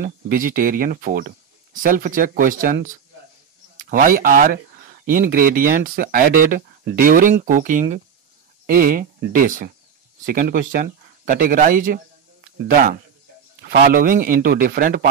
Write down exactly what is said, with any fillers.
vegetarian food. Self-check questions. Why are ingredients added during cooking a dish? Second question. Categorize the following into different parts